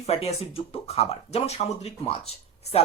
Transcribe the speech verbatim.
fatty acid যুক্ত খাবার, যেমন সামুদ্রিক মাছ,